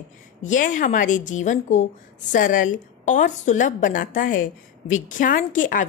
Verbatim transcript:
यह हमारे जीवन को सरल और सुलभ बनाता है। विज्ञान के